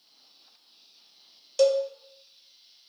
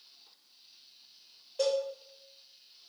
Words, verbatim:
(no speech)